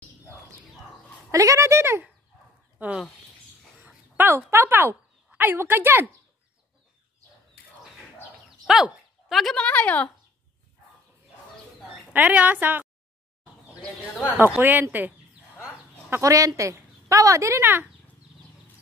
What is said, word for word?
Halika na din eh. Oh. Pau, Pau, Pau. Ay, huwag ka dyan. Pau, tawagin mga hayo. Aereo, sa... Oh, kuryente. Sa kuryente. Pau, dito na.